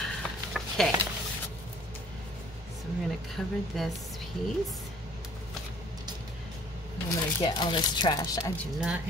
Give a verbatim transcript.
Okay, so we're going to cover this piece. I'm going to get all this trash. I do not